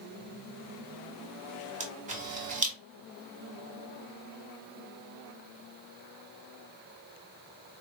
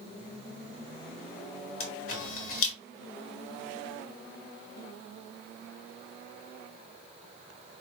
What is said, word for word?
(no speech)